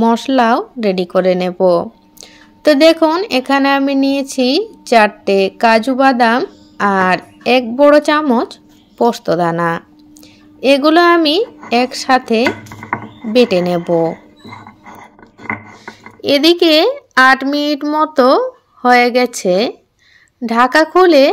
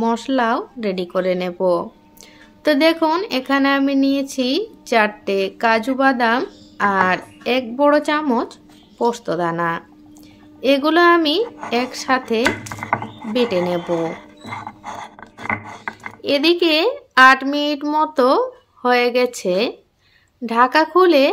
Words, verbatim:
মশলাও রেডি করে নেব। তো দেখুন এখানে আমি নিয়েছি চারটে কাজু বাদাম আর এক বড় চামচ পোস্তদানা। এগুলো আমি একসাথে বেটে নেব। এদিকে আট মিনিট মতো হয়ে গেছে। ঢাকা খুলে